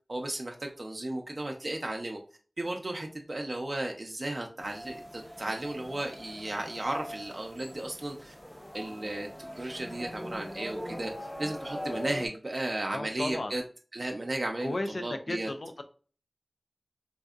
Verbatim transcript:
هو بس محتاج تنظيم وكده وهتلاقي اتعلّمه. في برضه حتّة بقى اللي هو إزاي هتعل ت تعلّمه اللي هو يع يعرّف الأولاد دي أصلًا ال التكنولوجيا ديّة عبارة عن إيه وكده، لازم تحُط مناهج بقى آه عملية طبعًا، بجد، لأ مناهج عملية كويس للطلاب إنك جيت ديّة. للنقطة